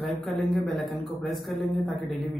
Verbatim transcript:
subscribe कर लेंगे, bell icon को प्रेस कर लेंगे ताकि डेली